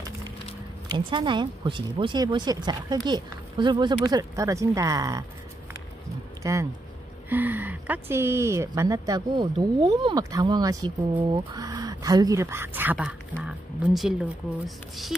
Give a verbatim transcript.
괜찮아요. 보실보실보실. 자, 흙이 보슬보슬보슬 떨어진다. 약간 깍지 만났다고 너무 막 당황하시고 다육이를 막 잡아 막 문지르고 시